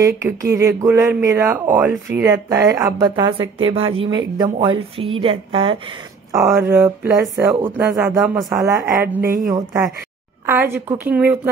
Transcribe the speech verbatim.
क्योंकि रेगुलर मेरा oil free रहता है, आप बता सकते हैं भाजी में एकदम ऑयल फ्री रहता है और प्लस उतना ज़्यादा मसाला ऐड नहीं होता है। आज कुकिंग में उतना